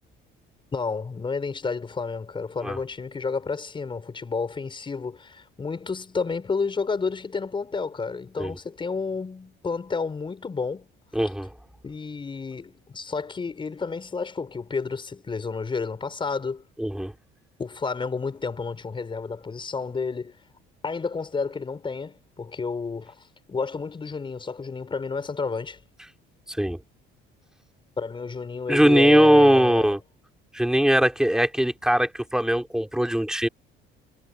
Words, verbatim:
Não, não é a identidade do Flamengo, cara. O Flamengo é um Ah, time que joga pra cima, um futebol ofensivo, muitos também pelos jogadores que tem no plantel, cara. Então sim. você tem um plantel muito bom Uhum. e só que ele também se lascou, que o Pedro se lesionou o joelho no passado. Uhum. O Flamengo há muito tempo não tinha um reserva da posição dele. Ainda considero que ele não tenha, porque eu gosto muito do Juninho, só que o Juninho pra mim não é centroavante. Sim. Pra mim o Juninho ele é Juninho. Juninho era, aque- é aquele cara que o Flamengo comprou de um time.